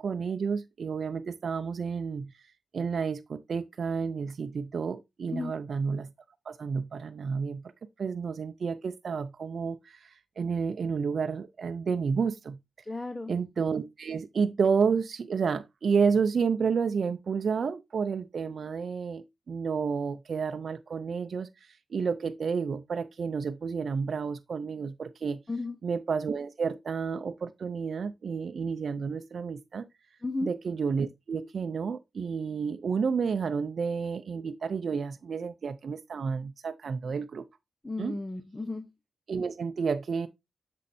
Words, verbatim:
con ellos y obviamente estábamos en, en la discoteca, en el sitio y todo, y la verdad no la estaba pasando para nada bien porque pues no sentía que estaba como en, el- en un lugar eh, de mi gusto. Claro, Entonces, y todo, sí, o sea, y eso siempre lo hacía impulsado por el tema de no quedar mal con ellos y lo que te digo, para que no se pusieran bravos conmigo, porque ujú, me pasó en cierta oportunidad, eh, iniciando nuestra amistad, ujú, de que yo les dije que no y uno me dejaron de invitar y yo ya me sentía que me estaban sacando del grupo, ¿m? mm, ujú, Y me sentía que